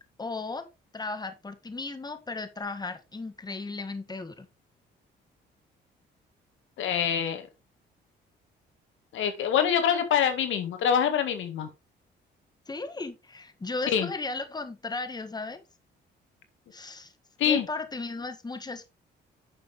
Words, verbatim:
O trabajar por ti mismo, pero trabajar increíblemente duro. Eh, eh, bueno, yo creo que para mí mismo, trabajar para mí misma. Sí, yo Sí, escogería lo contrario, ¿sabes? Es que sí, por ti mismo es mucho